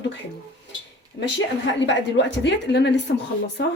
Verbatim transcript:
دوك حلو ماشي. انا هقلي بقى دلوقتي ديت اللي انا لسه مخلصاها